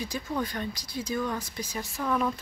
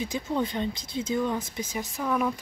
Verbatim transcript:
J'étais pour refaire une petite vidéo un spécial Saint-Valentin.